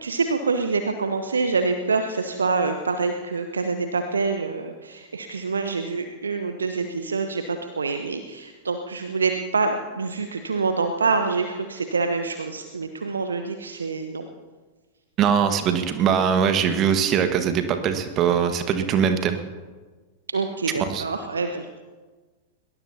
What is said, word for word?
Tu sais pourquoi je les ai pas commencé? J'avais peur que ça soit, heu, pareil que Casa de Papel, heu, excuse-moi, j'ai vu un ou deux épisodes, j'ai pas trop aimé. Donc je voulais pas, vu que tout le monde en parle, j'ai cru que c'était la même chose, mais tout le monde me dit que c'est non. Non, c'est pas du tout. Bah ouais, j'ai vu aussi La Casa de Papel, c'est pas, c'est pas du tout le même thème. OK, Je pense. d'accord, eh bon.